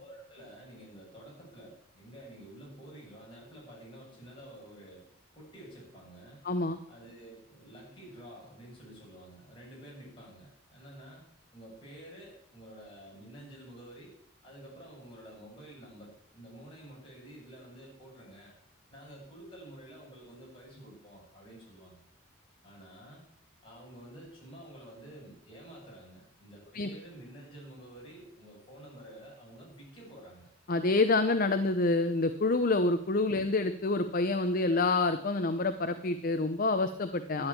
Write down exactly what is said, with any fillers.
ஓரத்துல நீங்க இந்த தொடக்கத்துல எங்க நீங்க உள்ள போறீங்களோ, அந்த இடத்துல பார்த்தீங்கன்னா, ஒரு சின்னதா ஒரு பொட்டி வச்சிருப்பாங்க. ஆமா. அது லக்கி ட்ரா அப்படின்னு சொல்லி சொல்லுவாங்க. ரெண்டு பேர் நிப்பாங்க. என்னன்னா, உங்க பேரு, உங்களோட மின்னஞ்சல் முகவரி, அதுக்கப்புறம் உங்களோட மொபைல் நம்பர். இந்த மூணையும் மட்டும் எழுதி இதுல வந்து போட்டுருங்க. நாங்க குலுக்கல் முறையில உங்களுக்கு வந்து பரிசு குடுப்போம் அப்படின்னு சொல்லுவாங்க. ஆனா, அவங்க வந்து சும்மா உங்கள வந்து ஏமாத்துறாங்க. இந்த இப் பேரு, மின்னஞ்சல் முகவரி, உங்க ஃபோன் நம்பர அவங்க விக்க போறாங்க. அதேதாங்க நடந்தது. இந்த குழுவுல ஒரு குழுவுலேருந்து எடுத்து ஒரு பையன் வந்து எல்லாருக்கும் அந்த நம்பர பரப்பிட்டு ரொம்ப அவஸ்தைப்பட்டேன்.